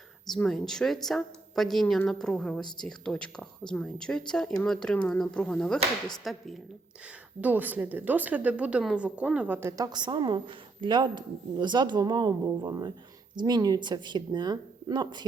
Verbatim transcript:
зменшується, падіння напруги ось в цих точках зменшується, і ми отримуємо напругу на виході стабільну. Досліди. Досліди будемо виконувати так само для, за двома умовами. Змінюється вхідне,